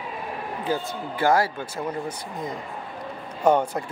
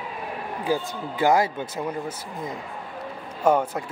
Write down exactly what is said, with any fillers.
Got some guidebooks. I wonder what's in here. Oh, it's like